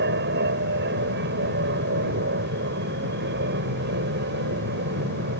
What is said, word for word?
(no speech)